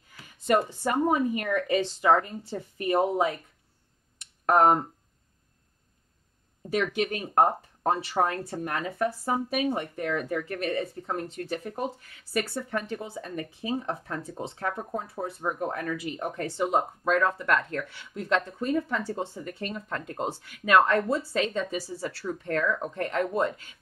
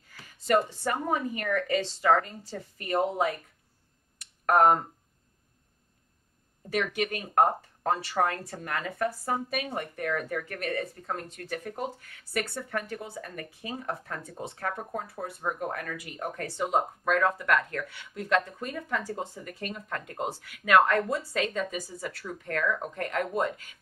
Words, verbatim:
So someone here is starting to feel like um, they're giving up on trying to manifest something, like they're they're giving it's becoming too difficult. Six of Pentacles and the King of Pentacles, Capricorn, Taurus, Virgo energy. Okay, so look, right off the bat here, we've got the Queen of Pentacles to the King of Pentacles. Now, I would say that this is a true pair, okay, I would.